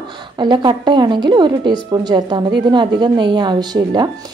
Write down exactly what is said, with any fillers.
അല്ല കട്ടയാണെങ്കിൽ ഒരു ടീസ്പൂൺ ചേർത്താൽ മതി. ഇതിനധികം നെയ്യ് ആവശ്യമില്ല.